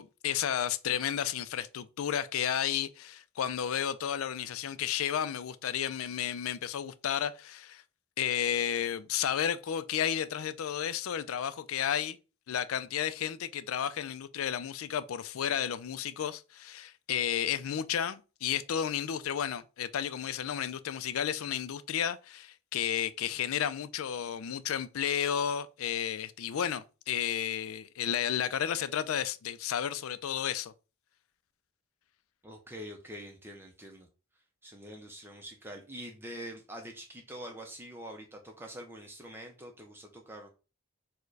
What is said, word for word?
esas tremendas infraestructuras que hay, cuando veo toda la organización que lleva, me gustaría, me, me, me empezó a gustar eh, saber co- qué hay detrás de todo eso, el trabajo que hay, la cantidad de gente que trabaja en la industria de la música por fuera de los músicos eh, es mucha y es toda una industria. Bueno, eh, tal y como dice el nombre, industria musical es una industria que, que genera mucho, mucho empleo eh, este, y bueno, eh, la, la carrera se trata de, de saber sobre todo eso. Ok, ok, entiendo, entiendo. Son de la industria musical. ¿Y de, ah, de chiquito o algo así, o ahorita tocas algún instrumento? ¿Te gusta tocar?